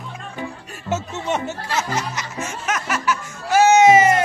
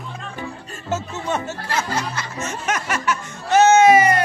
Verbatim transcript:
Aku makan.